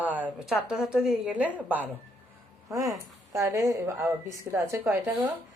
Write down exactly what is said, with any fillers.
আর চারটা চারটা দিয়ে গেলে বারো। হ্যাঁ, তাহলে বিস্কুট আছে কয়টা গো?